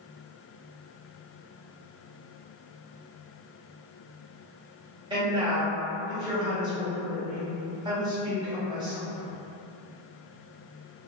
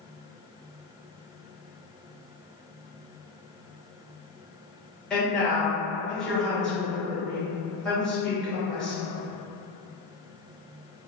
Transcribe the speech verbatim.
And now, if your Highness will permit me, I will speak of myself.